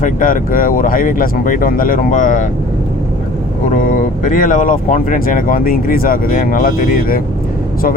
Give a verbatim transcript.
பர்ஃபெக்டாக இருக்குது. ஒரு ஹைவே கிளாஸ் நம்ம போயிட்டு வந்தாலே ரொம்ப ஒரு பெரிய லெவல் ஆஃப் கான்ஃபிடென்ஸ் எனக்கு வந்து இன்க்ரீஸ் ஆகுது, எனக்கு நல்லா தெரியுது. ஸோ